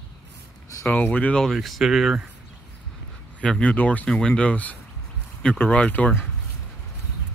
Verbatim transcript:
So we did all the exterior. We have new doors, new windows, new garage door.